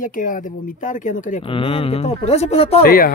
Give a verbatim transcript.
que iba de vomitar, que ya no quería comer, mm. que todo. Por eso empezó todo. Sí,